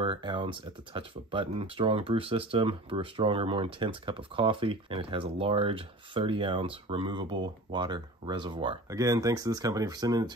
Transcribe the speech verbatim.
per ounce at the touch of a button. Strong brew system, brew a stronger, more intense cup of coffee, and it has a large thirty ounce removable water reservoir. Again, thanks to this company for sending it to